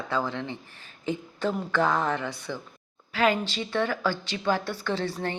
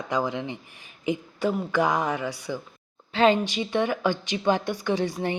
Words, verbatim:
वातावरण आहे, एकदम गार असं. फॅनची तर अजिबातच गरज नाही